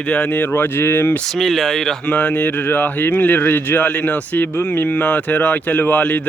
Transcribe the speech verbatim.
Bismillahirrahmanirrahim. Bismillahirrahmanirrahim. Lirricali nasibun mimma terakel valide